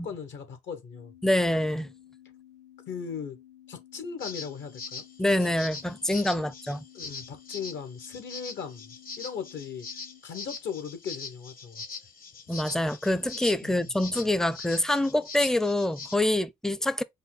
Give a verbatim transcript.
거는 제가 봤거든요. 네. 그 박진감이라고 해야 될까요? 네네, 박진감 맞죠. 음, 박진감, 스릴감 이런 것들이 간접적으로 느껴지는 영화였던 것 같아요. 어, 맞아요. 그 특히 그 전투기가 그 산 꼭대기로 거의 밀착해